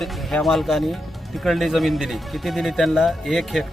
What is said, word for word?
हेमाल कानी तिकडली जमीन दिली. किती दिली त्यांना? एक हेक्टर